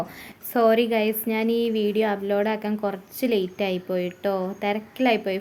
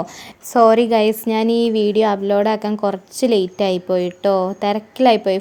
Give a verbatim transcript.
Sorry guys, ഞാൻ ഈ video upload ആക്കാൻ കുറച്ച് ലേറ്റ് ആയിപ്പോയി കേട്ടോ, തിരക്കിലായിപ്പോയി.